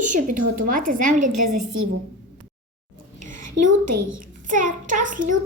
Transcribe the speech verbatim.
щоб підготувати землі для засіву. Лютий – це час лютого.